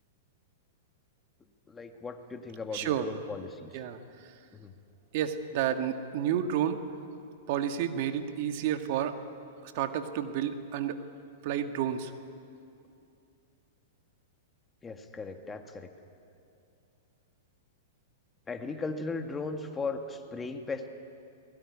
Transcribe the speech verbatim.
Like, what do you think about the Sure. drone policies? Yeah. Mhm. Yes, the n- new drone policy made it easier for startups to build and fly drones. Yes, correct. That's correct. Agricultural drones for spraying